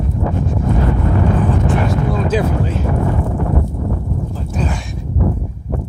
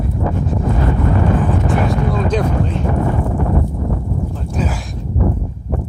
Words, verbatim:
Dressed a little differently, but uh,